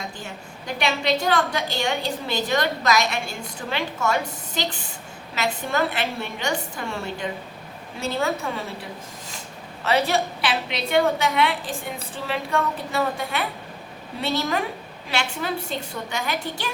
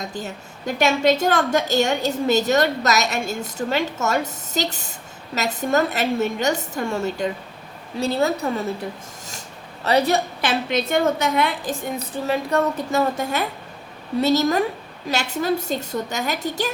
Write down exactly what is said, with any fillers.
आती है। The temperature of the air is measured by an instrument called six maximum and minerals thermometer minimum thermometer. और जो temperature होता है इस इंस्ट्रूमेंट का वो कितना होता है, मिनिमम मैक्सिमम सिक्स होता है, ठीक है।